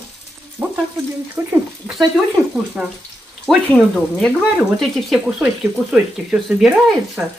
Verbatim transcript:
Вот так вот, девочки. Очень, кстати, очень вкусно. Очень удобно. Я говорю, вот эти все кусочки, кусочки, все собирается.